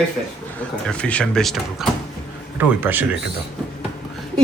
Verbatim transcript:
Fish and vegetable খাও, এটা ওই পাশে রেখে দাও।